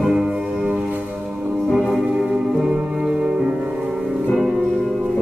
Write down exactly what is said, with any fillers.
(no speech)